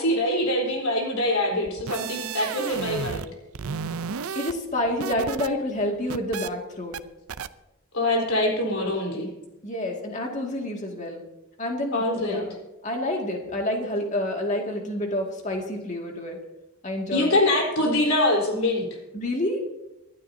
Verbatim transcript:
See, right? I mean, why would I add it? So something that was in my mind. It is spicy. Jacobite will help you with the back throat. Oh, I'll try tomorrow only. Yes, and add tulsi leaves as well. And then, All yeah, right. I liked it. I like hal- uh, I like a little bit of spicy flavor to it. I You enjoyed can it. add pudina also, mint. Really?